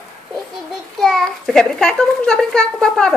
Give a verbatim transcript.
Você quer brincar? Você quer brincar? Então vamos lá brincar com o papai.